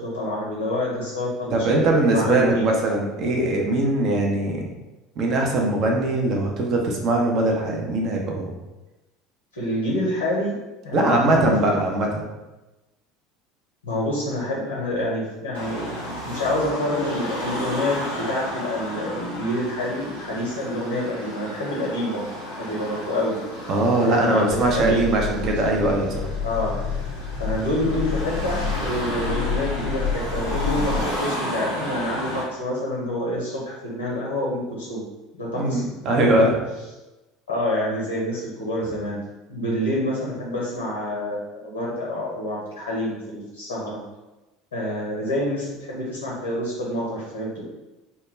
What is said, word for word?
صوت عربي، ده وائل جسار طب انت نشيد بالنسبة لك عالمي. مثلا ايه مين يعني مين احسن مغني لو هتفضل تسمع له مدى الحياة مين هيبقى هو؟ في الجيل الحالي لا آه عامة بقى عامة. ما هو بص، انا احب انا يعني يعني مش عاوز اقارن ال- الاغنيه بتاعت ال- ال- الجيل الحالي الحديثه بالاغنيه القديمه. انا بحب القديم برضه، خلي بالك قوي. اه لا انا ما يعني بسمعش قديم القديم. عشان كده، ايوه ايوه صح. اه فانا دول دول في حته، والاغنيه الجديده في حته، ودول دول ما بحبش بتاعتهم. يعني عندي طقس مثلا اللي هو ايه، الصبح في دماغ القهوه ام كلثوم، ده طقسي. مم. ايوه. اه يعني زي الناس الكبار زمان. بالليل مثلا احب اسمع آه، ورده او عبد الحليم في في السهره. آه زي الناس اللي بتحب تسمع فيروز في المطر، فاهم؟